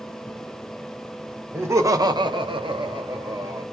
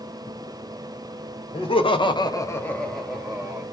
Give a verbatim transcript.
(no speech)